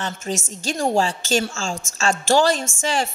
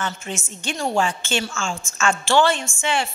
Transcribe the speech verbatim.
And Prince Iginuwa came out, adore himself